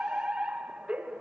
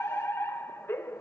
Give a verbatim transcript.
(no speech)